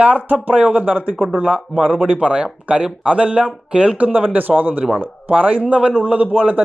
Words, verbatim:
അർത്ഥപ്രയോഗം നടത്തിക്കൊണ്ടുള്ള മറുപടി പറയാം. കാര്യം അതെല്ലാം കേൾക്കുന്നവൻ്റെ സ്വാതന്ത്ര്യമാണ്. പറയുന്നവൻ ഉള്ളതുപോലെ